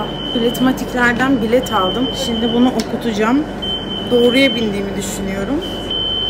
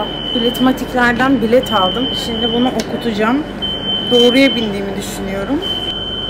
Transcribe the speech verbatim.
Biletmatiklerden bilet aldım. Şimdi bunu okutacağım. Doğruya bindiğimi düşünüyorum.